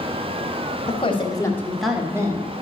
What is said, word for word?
Of course, it was not to be thought of then.